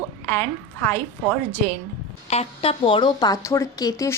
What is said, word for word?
and five for Jane. একটা বড় পাথর কেটে